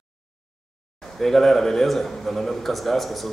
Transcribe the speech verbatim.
E aí galera, beleza? Meu nome é Lucas Gasca, eu sou